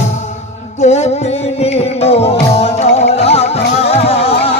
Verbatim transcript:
गोपिनी Mohan Radha